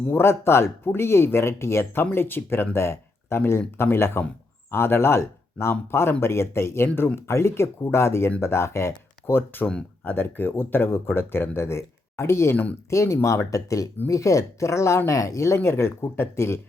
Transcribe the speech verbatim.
முறத்தால் புலியை விரட்டிய தமிழச்சி பிறந்த தமிழ் தமிழகம். ஆதலால் நாம் பாரம்பரியத்தை என்றும் அழிக்கக்கூடாது என்பதாக கோர்ட்டும் அதற்கு உத்தரவு கொடுத்திருந்தது. அடியேனும் தேனி மாவட்டத்தில் மிக திரளான இளைஞர்கள் கூட்டத்தில்